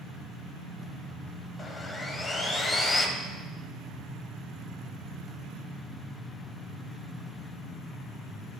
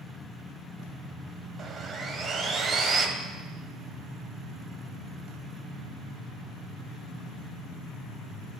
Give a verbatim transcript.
(no speech)